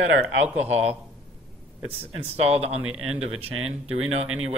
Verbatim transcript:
At our alcohol, it's installed on the end of a chain. Do we know any way